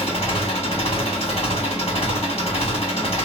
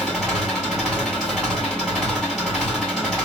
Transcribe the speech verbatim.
(no speech)